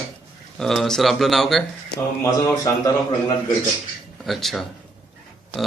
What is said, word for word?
Sir आपलं नाव काय? माझं नाव शांताराम रंगनाथ गडकर. अच्छा.